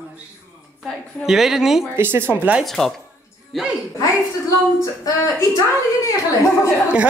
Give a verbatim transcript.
Ja, ik vind je weet het niet? Is dit van blijdschap? Nee, hij heeft het land uh, Italië neergelegd. Ja.